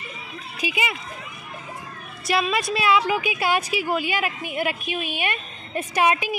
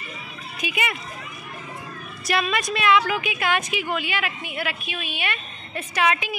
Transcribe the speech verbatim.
ठीक है। चम्मच में आप लोग के कांच की गोलियां रखनी रखी हुई हैं। स्टार्टिंग